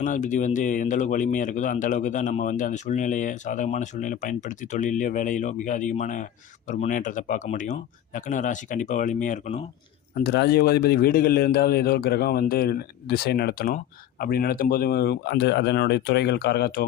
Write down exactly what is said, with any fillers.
லக்னாதிபதி வந்து எந்த அளவுக்கு வலிமையாக இருக்குதோ அந்த அளவுக்கு தான் நம்ம வந்து அந்த சூழ்நிலையை சாதகமான சூழ்நிலையை பயன்படுத்தி தொழிலையோ வேலையிலோ மிக அதிகமான ஒரு முன்னேற்றத்தை பார்க்க முடியும். லக்ன ராசி கண்டிப்பாக வலிமையாக இருக்கணும். அந்த ராஜயோகாதிபதி வீடுகளில் இருந்தாவது ஏதோ ஒரு கிரகம் வந்து திசை நடத்தணும். அப்படி நடத்தும்போது அந்த அதனுடைய துறைகள் காரகத்துவம்